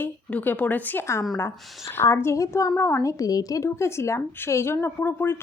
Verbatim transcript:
ঢুকে পড়েছি আমরা। আর যেহেতু আমরা অনেক লেটে ঢুকেছিলাম সেই জন্য পুরোপুরি